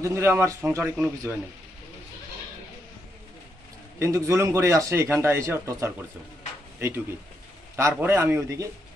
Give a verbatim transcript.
দিন ধরে আমার সংসারে কোনো কিছু হয় না, কিন্তু জুলুম করে আসছে এখানটা এসে টর্চার করেছে এইটুকুই। তারপরে আমি ওইদিকে